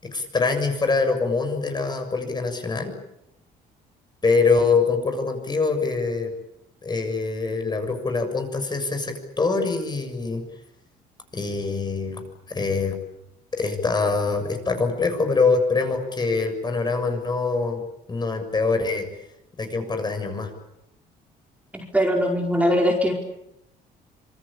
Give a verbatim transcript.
extraña y fuera de lo común de la política nacional, pero concuerdo contigo que eh, la brújula apunta hacia ese sector y, y, eh, está, está complejo, pero esperemos que el panorama no, no empeore de aquí a un par de años más. Espero lo mismo, la verdad es que